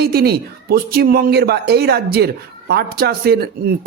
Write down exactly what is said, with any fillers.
তিনি পশ্চিমবঙ্গের বা এই রাজ্যের পাট চাষের